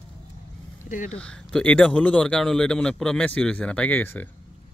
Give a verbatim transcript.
তো এটা হলুদ হওয়ার কারণ হলো এটা মনে হয় পুরো মেসি রয়েছে না পাইকে গেছে